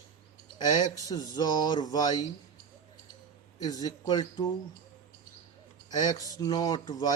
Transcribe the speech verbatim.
x XOR y is equal to x naught y